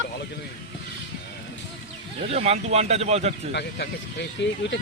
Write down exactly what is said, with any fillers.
ভালো খেলে এই যে মান্তু ওয়ানটা যে বল ছাড়ছে